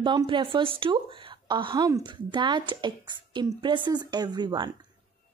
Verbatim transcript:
Bump refers to a hump that ex- impresses everyone.